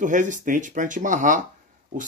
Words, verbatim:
resistente para a gente amarrar o